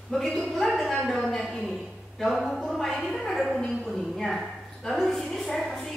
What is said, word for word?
Begitu pula dengan daun yang ini. Daun kukurma ini kan ada kuning-kuningnya. Lalu di sini saya kasih